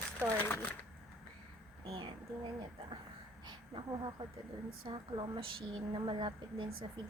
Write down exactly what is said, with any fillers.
story. Ayan, tingnan nyo to. Nakuha ko to dun sa claw machine na malapit din sa feed